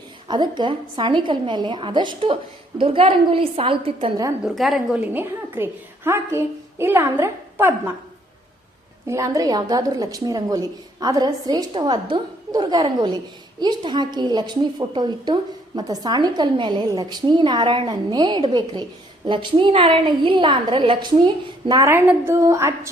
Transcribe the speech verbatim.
ಅದಕ್ಕೆ ಸಾಣಿಕಲ್ ಮೇಲೆ ಆದಷ್ಟು ದುರ್ಗಾ ರಂಗೋಲಿ ಸಾಲ್ತಿತ್ತಂದ್ರೆ ದುರ್ಗಾ ರಂಗೋಲಿನೇ ಹಾಕ್ರಿ. ಹಾಕಿ ಇಲ್ಲ ಅಂದ್ರೆ ಪದ್ಮ, ಇಲ್ಲಾಂದ್ರೆ ಯಾವುದಾದ್ರೂ ಲಕ್ಷ್ಮೀ ರಂಗೋಲಿ, ಆದ್ರೆ ಶ್ರೇಷ್ಠವಾದ್ದು ದುರ್ಗಾ ರಂಗೋಲಿ. ಇಷ್ಟು ಹಾಕಿ ಲಕ್ಷ್ಮೀ ಫೋಟೋ ಇಟ್ಟು ಮತ್ತು ಸಾಣಿಕಲ್ ಮೇಲೆ ಲಕ್ಷ್ಮೀನಾರಾಯಣನ್ನೇ ಇಡ್ಬೇಕ್ರಿ. ಲಕ್ಷ್ಮೀನಾರಾಯಣ ಇಲ್ಲ ಅಂದ್ರೆ ಲಕ್ಷ್ಮೀ ನಾರಾಯಣದ್ದು ಅಚ್ಚು